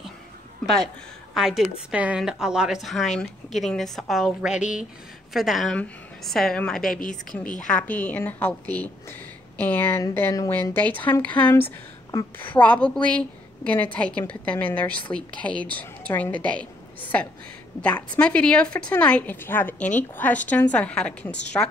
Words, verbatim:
But I did spend a lot of time getting this all ready for them so my babies can be happy and healthy. And then when daytime comes, I'm probably going to take and put them in their sleep cage during the day. So that's my video for tonight. If you have any questions on how to construct